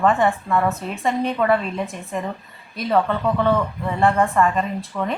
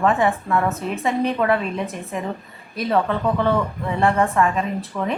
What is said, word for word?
బాగా చేస్తున్నారు. స్వీట్స్ అన్నీ కూడా వీళ్ళే చేశారు. వీళ్ళు ఒకరికొకరు ఇలాగా సహకరించుకొని